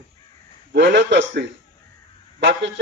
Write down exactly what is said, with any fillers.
बोलत असतील, बाकीचे